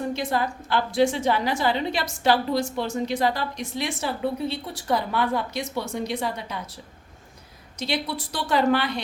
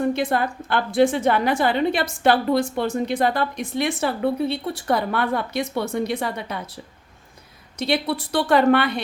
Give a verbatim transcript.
के साथ आप जैसे जानना चाह रहे हो ना कि आप स्टक्ड हो इस पर्सन के साथ, आप इसलिए स्टक्ड हो क्योंकि कुछ कर्माज आपके इस पर्सन के साथ अटैच है, ठीक है, कुछ तो कर्मा है